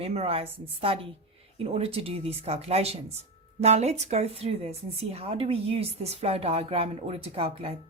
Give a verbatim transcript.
memorize and study in order to do these calculations. Now let's go through this and see how do we use this flow diagram in order to calculate